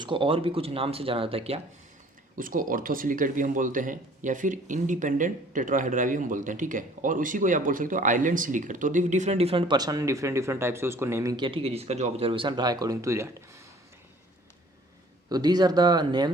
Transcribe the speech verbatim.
उसको और भी कुछ नाम से जाना जाता है। क्या? उसको ऑर्थोसिलिकेट भी हम बोलते हैं या फिर इंडिपेंडेंट टेट्राहेड्रा भी हम बोलते हैं, ठीक है। और उसी को आप बोल सकते हो आइलैंड सिलिकेट। तो डिफरेंट डिफरेंट पर्सन ने डिफरेंट डिफरेंट टाइप से उसको नेमिंग किया, ठीक है, जिसका जो ऑब्जर्वेशन रहा अकॉर्डिंग टू दैट। तो दीज आर द नेम